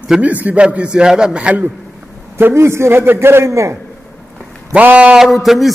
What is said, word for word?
tamyiizkii baabkiisii haadaa maxalu tamyiizkiin hadda gelaynaa baabu tamyiiz